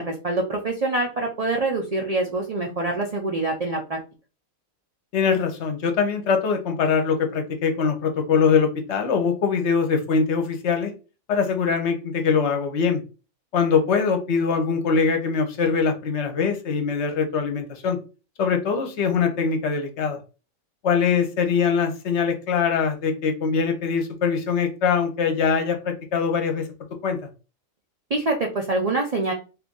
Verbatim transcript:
respaldo profesional para poder reducir riesgos y mejorar la seguridad en la práctica. Tienes razón, yo también trato de comparar lo que practiqué con los protocolos del hospital o busco videos de fuentes oficiales para asegurarme de que lo hago bien. Cuando puedo, pido a algún colega que me observe las primeras veces y me dé retroalimentación, sobre todo si es una técnica delicada. ¿Cuáles serían las señales claras de que conviene pedir supervisión extra aunque ya hayas practicado varias veces por tu cuenta? Fíjate, pues algunas señales